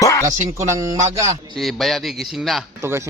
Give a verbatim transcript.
Alas singko ng maga, si Bayani gising na. Ito guys,